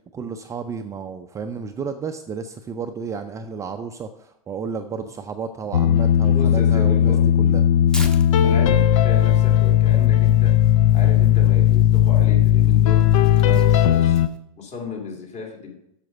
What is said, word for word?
كل اصحابي، ما هو فاهمني مش دولت بس، ده لسه في برضه ايه يعني اهل العروسه، واقول لك برضه صحاباتها وعماتها بص يا وخالاتها والناس دي صديقي، كلها. انا عايزك تتخيل نفسك وكأنك انت عارف انت زي اللي بيصدقوا عليه في اليومين دول، خلاص وصمم الزفاف